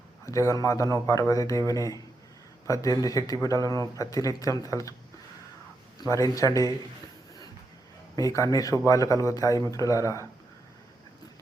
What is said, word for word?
జగన్మాతను పార్వతీదేవిని పద్దెనిమిది శక్తిపీఠాలను ప్రతినిత్యం తలుచు స్మరించండి. మీకు అన్ని శుభాలు కలుగుతాయి మిత్రులారా.